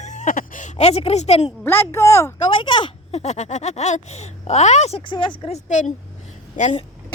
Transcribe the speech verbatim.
Ayan si Kristen. Vlog ko. Kaway ka. Ah, sexy as Kristen. Yan.